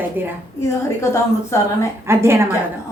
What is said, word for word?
ಇದ್ದೀರಾ? ಇದು ಹರಿಕಥಾಮೃತ ಸಾರನೇ ಅಧ್ಯಯನ ಮಾಡೋದು.